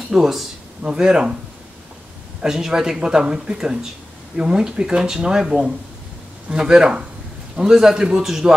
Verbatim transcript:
doce. No verão, a gente vai ter que botar muito picante. E o muito picante não é bom no verão. Um dos atributos do